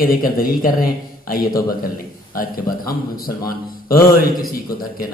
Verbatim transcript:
देकर दलील कर रहे हैं। आइए तौबा कर लें, आज के बाद हम मुसलमान कोई किसी को धक्के